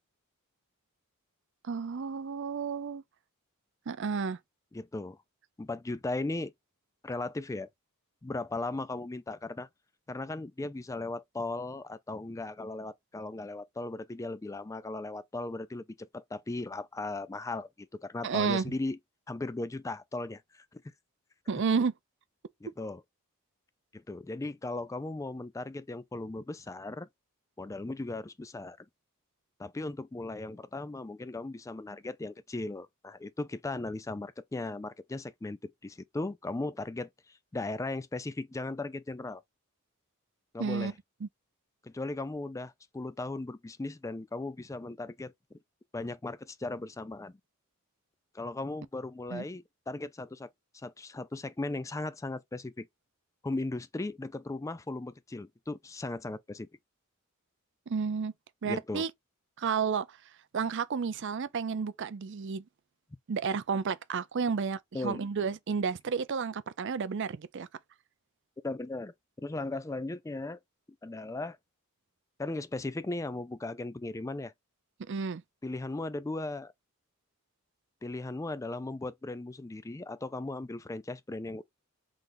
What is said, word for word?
Oh, heeh. gitu. Empat juta ini relatif ya. Berapa lama kamu minta? Karena karena kan dia bisa lewat tol atau enggak. Kalau lewat kalau enggak lewat tol berarti dia lebih lama. Kalau lewat tol berarti lebih cepat tapi la- uh, mahal gitu. Karena tolnya Mm-mm. sendiri hampir dua juta tolnya Mm-mm. gitu. Gitu. Jadi kalau kamu mau mentarget yang volume besar, modalmu juga harus besar. Tapi untuk mulai yang pertama, mungkin kamu bisa menarget yang kecil. Nah, itu kita analisa marketnya. Marketnya segmented di situ, kamu target daerah yang spesifik. Jangan target general. Nggak boleh. Mm. Kecuali kamu udah sepuluh tahun berbisnis dan kamu bisa mentarget banyak market secara bersamaan. Kalau kamu baru mulai, target satu, satu, satu segmen yang sangat-sangat spesifik. Home industry, dekat rumah, volume kecil. Itu sangat-sangat spesifik. Mm. Berarti Gitu. kalau langkah aku misalnya pengen buka di daerah komplek aku yang banyak Hmm. home indu- industry, itu langkah pertamanya udah benar gitu ya, Kak? Udah benar. Terus langkah selanjutnya adalah, kan nggak spesifik nih ya mau buka agen pengiriman ya. Mm-mm. Pilihanmu ada dua. Pilihanmu adalah membuat brandmu sendiri atau kamu ambil franchise brand yang